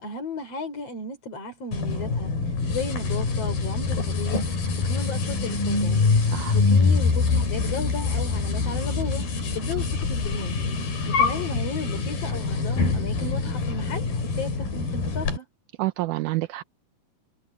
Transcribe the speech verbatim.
أهم حاجة إن الناس تبقى عارفة مميزاتها، زي النضافة وعمر الأدوية وكمان بقى شرط الاستخدام، وفي وجود حاجات جودة أو علامات على العبوة بتزود ثقة الزبون، وكمان العلوم البسيطة أو عرضها في أماكن واضحة في المحل بتساعد في في انتشارها. آه طبعًا عندِك حق.